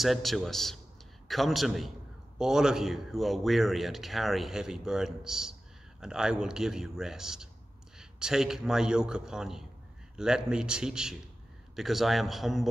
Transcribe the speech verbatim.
said to us, "Come to me, all of you who are weary and carry heavy burdens, and I will give you rest. Take my yoke upon you. Let me teach you, because I am humble